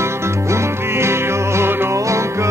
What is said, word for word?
(no speech)